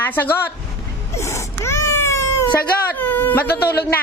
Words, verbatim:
Ah, sagot! Sagot! Matutulog na.